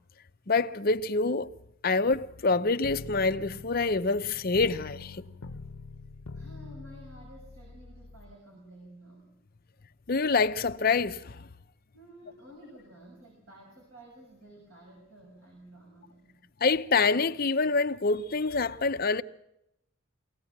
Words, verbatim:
But with you, I would probably smile before I even said hi. My heart is threatening to file a complaint now. Do you like surprise? Hmm, only good ones, like bad surprises build character and drama then. I panic even when good things happen. Un-